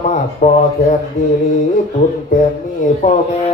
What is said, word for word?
มาปอแคนดีปุนแคนมีพ่อแม่